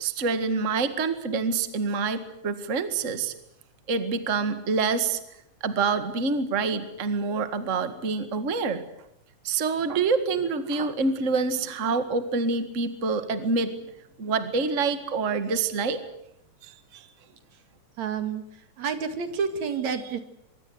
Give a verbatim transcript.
strengthen my confidence in my preferences. It become less about being right and more about being aware. So, do you think review influence how openly people admit what they like or dislike? Um, I definitely think that it